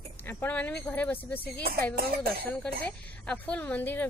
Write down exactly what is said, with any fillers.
आपण माने भी घरे बसी बसी साई बाबा को दर्शन करेंगे आ फुल मंदिर